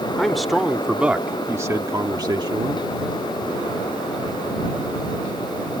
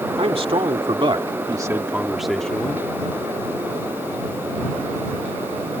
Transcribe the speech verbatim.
"I'm strong for Buck," he said conversationally.